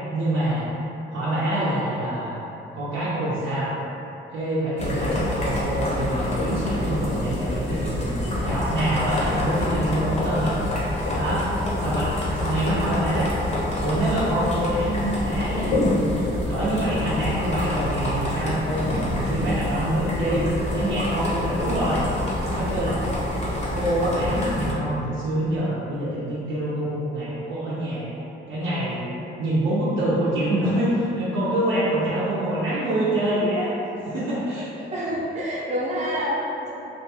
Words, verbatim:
Nhưng mà hỏi bả á là con cái cô làm sao, cái bả kêu là "Cô bây giờ đi xác minh rồi để xử lý ví dụ gặp nào á là bố đi vô hỗ trợ hết." Đó, xong rồi sau này nó hỏi bả là "Ủa nếu mà con cô đi lỡ như vậy anh đạt của bạn rồi thì sao cô?" Thì bả nói "Không được đi, cái nhà con đúng rồi." Bả kêu là "Cô có vẻ nặng nè con, từ xưa đến giờ bây giờ tự nhiên kêu cô một ngày cô ở nhà cả ngày nhìn bốn bức tường cô chịu hông nổi, nên cô cứ qua ngồi chợ cô ngồi nắng mưa chơi vậy á." Đúng ha.